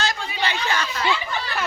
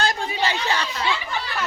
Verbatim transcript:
বুঝি পাইছা